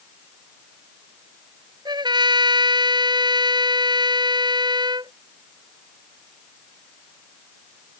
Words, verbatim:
(no speech)